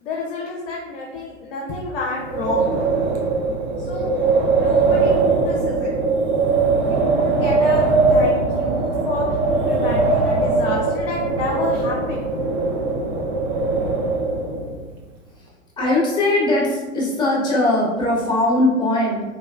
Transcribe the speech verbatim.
The result is that nothing, nothing went wrong. So nobody notices it. You won't get a thank you for preventing a disaster that never happened. I would say that's such a profound point.